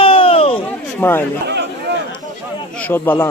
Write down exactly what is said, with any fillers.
Smiley. Shot balan.